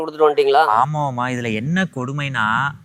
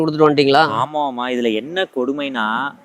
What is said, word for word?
கொடுத்துட்டு வந்துட்டீங்களா? ஆமாமா, இதுல என்ன கொடுமைனா